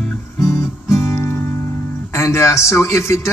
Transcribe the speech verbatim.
And uh, so if it does